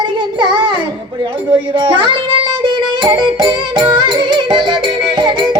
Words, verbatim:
எப்படி அளந்து வருகிறார்? நாளை நல்ல தினம் எடுத்து நாளை நல்ல தினம் எடுத்து